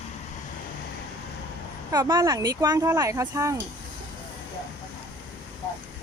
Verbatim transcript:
ค่ะบ้านหลังนี้กว้างเท่าไหร่คะช่าง